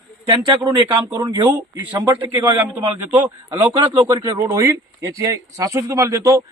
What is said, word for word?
त्यांच्याकडून हे काम करून घेऊ ही शंभर टक्के ग्वाही आम्ही तुम्हाला देतो. लवकरात लवकर इकडे रोड होईल याची शाश्वती तुम्हाला देतो.